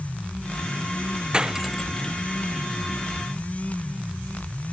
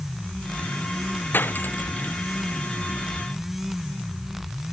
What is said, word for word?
(no speech)